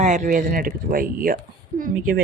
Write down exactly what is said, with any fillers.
ആയുർവേദം എടുക്കുന്നത് വയ്യ. എനിക്ക്